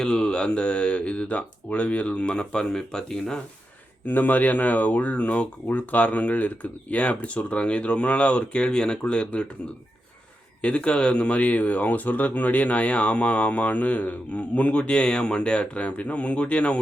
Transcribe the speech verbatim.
அந்த இதுதான் உளவியல் மனப்பான்மை பார்த்திங்கன்னா இந்த மாதிரியான உள் நோக்கு உள் காரணங்கள் இருக்குது. ஏன் அப்படி சொல்கிறாங்க? இது ரொம்ப நாளாக ஒரு கேள்வி எனக்குள்ளே இருந்துகிட்டு இருந்தது. எதுக்காக இந்த மாதிரி அவங்க சொல்கிறதுக்கு முன்னாடியே நான் ஏன் ஆமாம் ஆமான்னு முன்கூட்டியே ஏன் மண்டையாட்டுறேன் அப்படின்னா, முன்கூட்டியே நான்